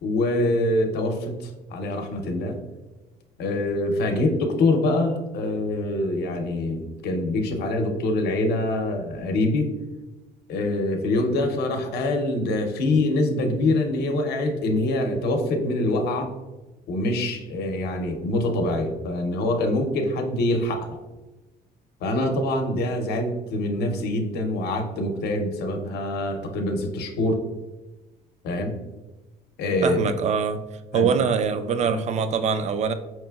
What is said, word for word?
وتوفت عليها رحمة الله. آه، فجيت دكتور بقى، آه، يعني كان بيكشف عليها دكتور العيلة قريبي آه، في اليوم ده، فراح قال ده في نسبة كبيرة إن هي وقعت، إن هي توفت من الوقعة ومش آه، يعني موتة طبيعية، فإن هو كان ممكن حد يلحقها. فأنا طبعا ده زعلت من نفسي جدا وقعدت مكتئب بسببها تقريبا ست شهور. فاهم؟ آه، فاهمك اه. هو انا يعني ربنا يرحمها طبعا اولا.